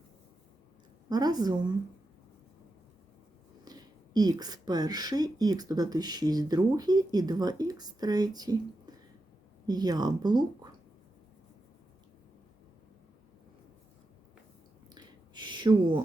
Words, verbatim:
разом. Х перший, х додати шість другий і два х третій. Яблук, що